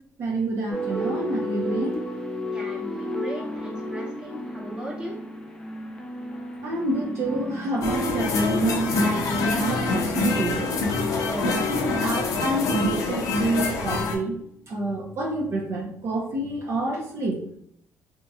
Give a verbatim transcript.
Very good afternoon. How are you doing? Yeah, I'm doing great. Thanks for asking. How about you? I'm good too, but uh, you know, I have a question for you. So, after discussing coffee, uh, what do you prefer, coffee or sleep?